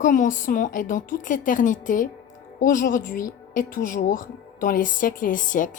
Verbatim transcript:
commencement et dans toute l'éternité, aujourd'hui et toujours, dans les siècles et les siècles.